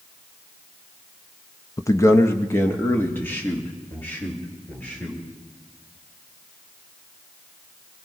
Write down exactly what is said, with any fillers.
But the gunners began early to shoot and shoot and shoot.